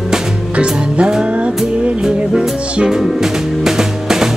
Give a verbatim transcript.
'cause I love being here with you.